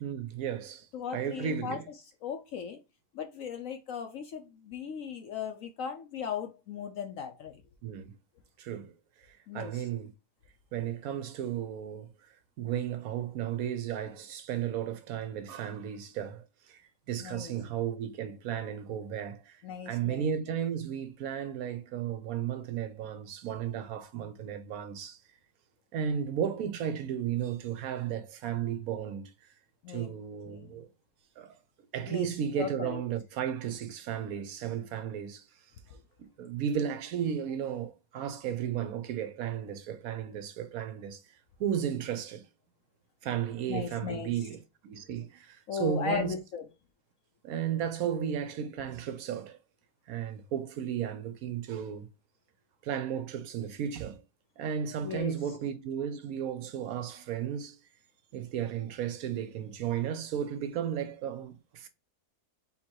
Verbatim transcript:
Mm, yes, Two I or agree three with hours you. is okay, but we like uh, we should be uh, we can't be out more than that, right? Mm, true. I Yes. mean, when it comes to going out nowadays, I spend a lot of time with families uh, discussing Nice. how we can plan and go where. Nice, And many nice. a times we plan like uh, one month in advance, one and a half month in advance. And what we try to do, you know, to have that family bond, Exactly. to uh, at least Yes, we get you're around uh, correct. five to six families, seven families. We will actually, you know, ask everyone, okay, we're planning this, we're planning this, we're planning this. Who's interested? Family A, Nice, family nice. B, family C. So Oh, I once, understood. and that's how we actually plan trips out. And hopefully, I'm looking to plan more trips in the future. And sometimes what Yes. we do is we also ask friends if they are interested, they can join us. So it will become like um,